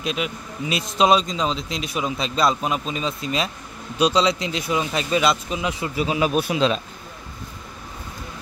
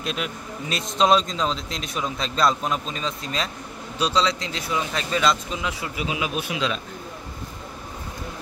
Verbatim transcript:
মার্কেটের নিচতলাও কিন্তু আমাদের তিনটি শোরুম থাকবে, আলপনা, পূর্ণিমা, সিমিয়া। দোতলায় তিনটি শোরুম থাকবে, রাজকন্যা, সূর্যকন্যা, বসুন্ধরা।